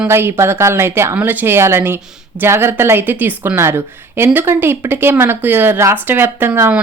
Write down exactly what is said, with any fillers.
ఈ పథకాలను అయితే అమలు చేయాలని జాగ్రత్తలు అయితే తీసుకున్నారు. ఎందుకంటే ఇప్పటికే మనకు రాష్ట్ర వ్యాప్తంగా